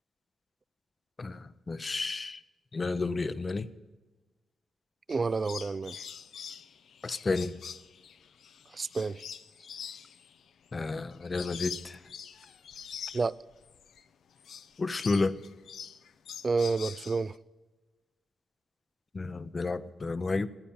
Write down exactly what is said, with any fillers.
مش لا دوري ألماني. ولا دوري ألماني. أسباني. اسباني. آه، ريال مدريد. لا. برشلونة. آه برشلونة. آه، بيلعب مهاجم.